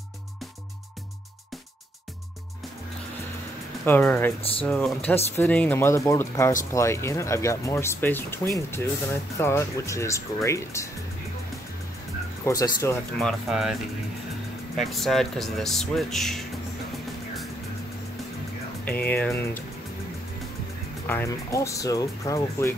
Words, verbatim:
Alright, so I'm test fitting the motherboard with the power supply in it. I've got more space between the two than I thought, which is great. Of course, I still have to modify the backside because of this switch. And I'm also probably